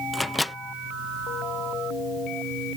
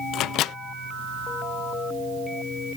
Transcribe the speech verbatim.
(no speech)